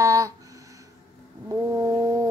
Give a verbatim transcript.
bu